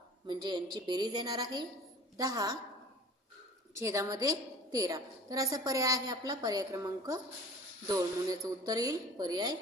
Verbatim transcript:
म्हणजे यांची बेरीज येणार आहे दहा छेदामध्ये तेरा. तर असा पर्याय आहे आपला पर्याय क्रमांक दोन. म्हणून याचं उत्तर येईल पर्याय